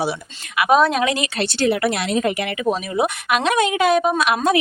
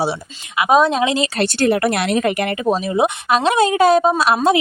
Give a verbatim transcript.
അതുകൊണ്ട് അപ്പോൾ ഞങ്ങളിനി കഴിച്ചിട്ടില്ല കേട്ടോ, ഞാനിനി കഴിക്കാനായിട്ട് പോകുന്നേ ഉള്ളൂ. അങ്ങനെ വൈകിട്ടായപ്പം അമ്മ